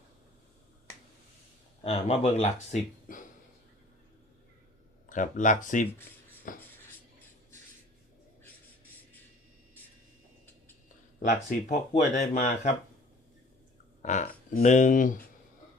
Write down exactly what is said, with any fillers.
อ่ามาเบิ่งหลักสิบครับหลักสิบหลักสิบพ่อกล้วยได้มาครับอ่าหนึ่ง